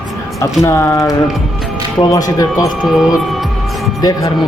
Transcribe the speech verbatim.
আপনার প্রবাসীদের কষ্ট দেখার